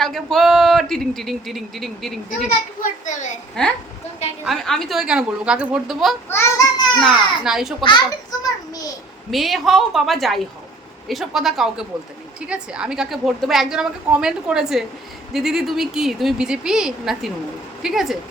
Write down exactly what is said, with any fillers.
কালকে ভোট টিডিং টিডিং টিডিং টিডিং টিডিং টিডিং কাকে ভোট দেবে হ্যাঁ আমি আমি তোকে কেন বলবো কাকে ভোট দেবো না না এইসব কথা আমি তোমার মেয়ে মেয়ে হও বাবা যাই হও এসব কথা কাউকে বলতে নেই ঠিক আছে আমি কাকে ভোট দেবো একজন আমাকে কমেন্ট করেছে যে দিদি তুমি কি তুমি বিজেপি না তৃণমূল ঠিক আছে